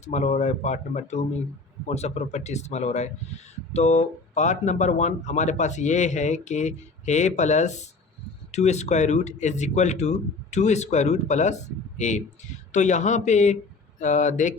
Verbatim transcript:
इस्तेमाल हो रहा है, पार्ट नंबर टू में कौन सा प्रॉपर्टी इस्तेमाल हो रहा है। तो पार्ट नंबर वन हमारे पास ये है कि ए plus two square root is equal to to square root plus ए। तो यहाँ पे देख